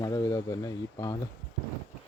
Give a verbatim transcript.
മഴ പെയ്താൽ തന്നെ ഈ പാലം